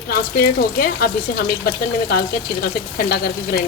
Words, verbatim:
Transparent हो गया। अब इसे हम एक बर्तन में निकाल के अच्छी तरह से ठंडा करके ग्राइंड